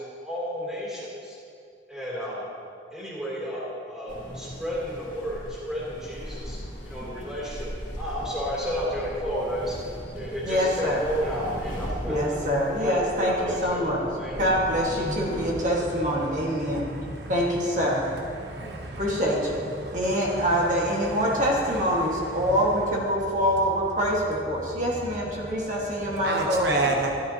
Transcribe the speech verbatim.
in all nations. And uh, anyway, uh, uh, spreading the word, spreading Jesus, you know, the relationship. I'm sorry, I said I was going to close. It, it just yes, sir. Out, you know. Yes, sir. Yes, thank you so much. God bless you too for your testimony. Amen. Thank you, sir. Appreciate you. And are there any more testimonies, or we can move forward with praise reports? Yes, ma'am. Teresa, I see your mic. I'm trying.